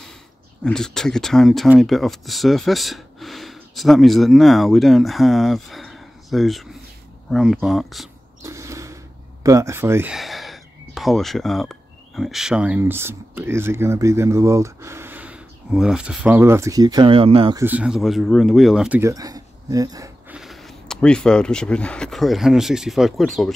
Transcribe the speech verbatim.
and just take a tiny tiny bit off the surface. So that means that now we don't have those round marks, but if I polish it up and it shines, is it going to be the end of the world? We'll have to find, we'll have to keep carry on now, because otherwise we'll ruin the wheel. I have to get it refurred, which I've been quoted one hundred sixty-five quid for, which